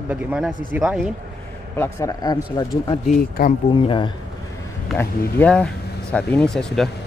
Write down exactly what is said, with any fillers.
Bagaimana sisi lain pelaksanaan sholat Jumat di kampungnya. Nah, ini dia. Saat ini saya sudah